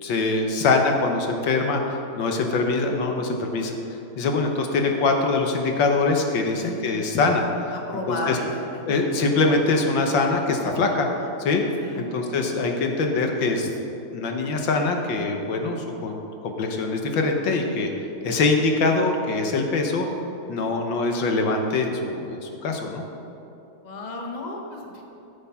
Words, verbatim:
Se sana cuando se enferma, no es enfermiza no, no es enfermiza. Dice, bueno, entonces tiene cuatro de los indicadores que dicen que es sana. Entonces, Aprobado. eh, simplemente es una sana que está flaca, ¿sí? Entonces, hay que entender que es una niña sana que, bueno, su co complexión es diferente y que ese indicador, que es el peso, no no es relevante en su en su caso, ¿no? Guau, no, pues